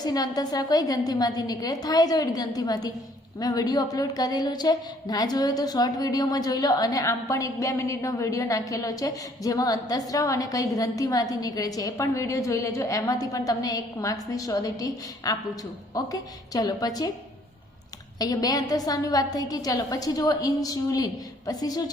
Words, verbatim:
પછીનો અંતઃસ્રાવ કઈ ગ્રંથિમાંથી નીકળે? થાઇરોઇડ ગ્રંથિમાંથી. મેં વિડીયો અપલોડ કરેલું છે, ના જોયો તો શોર્ટ વિડીયોમાં જોઈ લો, અને આમ પણ એક બે મિનિટનો વિડીયો નાખેલો છે જેમાં અંતઃસ્રાવ અને કઈ ગ્રંથિમાંથી નીકળે છે એ પણ વિડીયો જોઈ લેજો. એમાંથી પણ તમને એક માર્ક્સની શ્યોરિટી આપું છું. ઓકે, ચલો પછી અહીંયા બે અંતઃસ્રાવની વાત થઈ ગઈ. ચલો પછી જુઓ ઇન્સ્યુલિન. પછી શું